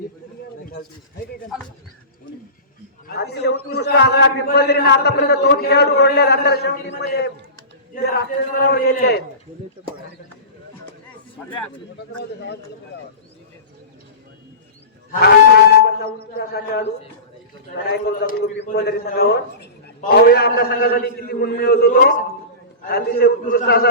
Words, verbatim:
अतिशय उत्कृष्ट असा पिंपळनेरीने आतापर्यंत दोन खेळाडू ओढले अंडर सेव्हन्टीन मध्ये जे राष्ट्रीय स्तरावर गेले आहेत. खेळाडू पिंपळनेरी संघावर पाहूया आपल्या संघासाठी किती गुण मिळवतो तो. अतिशय उत्कृष्ट असा